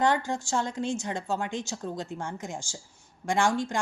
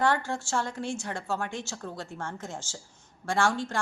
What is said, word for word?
Truck ચાલકને ઝડપવા માટે ચક્રો ગતિમાન કર્યા છે. બનાવની